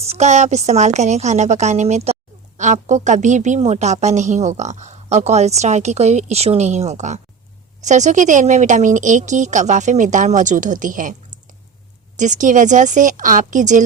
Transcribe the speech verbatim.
इसका आप इस्तेमाल करें खाना पकाने में तो आपको कभी भी मोटापा नहीं होगा और कोलेस्ट्रॉल की कोई इशू नहीं होगा। सरसों के तेल में विटामिन ए की काफ़ी मिकदार मौजूद होती है, जिसकी वजह से आपकी जिल्द